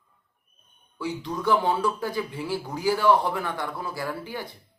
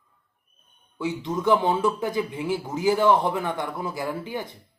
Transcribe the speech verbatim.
ওই দুর্গা মণ্ডপটা যে ভেঙে গুড়িয়ে দেওয়া হবে না তার কোনো গ্যারান্টি আছে?